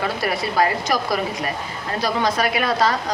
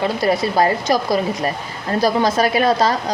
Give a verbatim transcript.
काढून तेलाची बारीक चॉप करून घेतला आहे आणि जो आपण मसाला केला होता